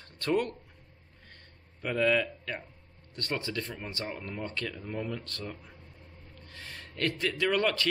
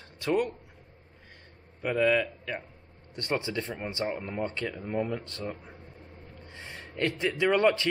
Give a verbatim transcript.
at all. But uh, yeah, there's lots of different ones out on the market at the moment, so it they're a lot cheaper.